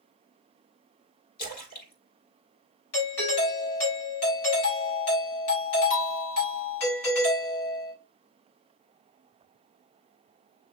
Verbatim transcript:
(no speech)